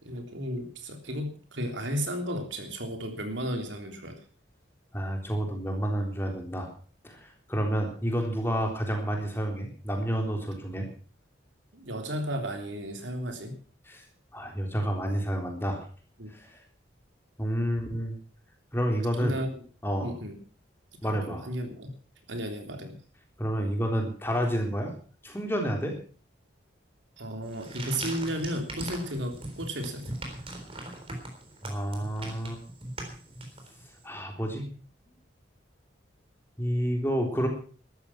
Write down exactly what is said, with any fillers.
이거 조금 비싸. 이거 그래 아예 싼 건 없지. 적어도 몇만 원 이상은 줘야 돼. 아, 적어도 몇만 원 줘야 된다. 그러면 이건 누가 가장 많이 사용해? 남녀노소 중에? 여자가 많이 사용하지. 아, 여자가 많이 사용한다. 음, 음, 그럼 이거는, 그냥 음, 어, 음. 어, 말해봐. 아니야 뭐. 아니 아니야 말해. 그러면 이거는 달아지는 거야? 충전해야 돼? 어 이게 쓰려면 콘센트가 꽂혀 있어야 돼. 아, 아, 뭐지? 이거, 그럼